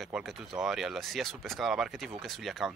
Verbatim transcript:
qualche tutorial sia sul Pesca dalla Barca tivù che sugli account